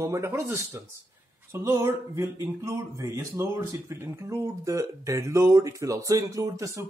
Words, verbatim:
moment of resistance. So load will include various loads. It will include the dead load. It will also include the super